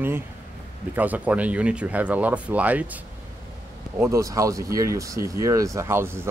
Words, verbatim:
because the corner unit you have a lot of light. All those houses here you see here is a houses